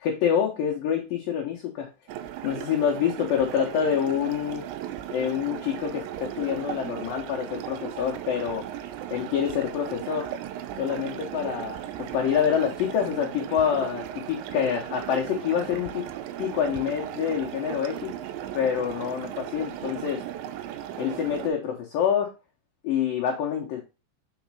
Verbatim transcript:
G T O, que es Great Teacher Onizuka. No sé si lo has visto, pero trata de un, de un chico que está estudiando la normal para ser profesor, pero él quiere ser profesor solamente para, pues, para ir a ver a las chicas. O sea, tipo, a, que aparece que iba a ser un tipo anime del género X, pero no, no fue así. Entonces, él se mete de profesor y va con la intención,